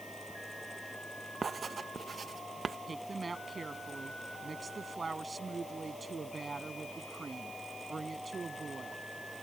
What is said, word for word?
Take them out carefully. Mix the flour smoothly to a batter with the cream. Bring it to a boil.